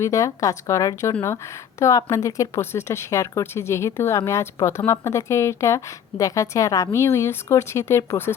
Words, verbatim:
সুবিধা কাজ করার জন্য। তো আপনাদেরকে প্রসেসটা শেয়ার করছি, যেহেতু আমি আজ প্রথম আপনাদেরকে এটা দেখাচ্ছি আর আমিও ইউজ করছি, তো এর প্রসেস